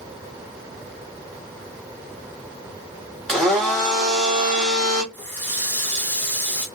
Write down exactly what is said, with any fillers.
(no speech)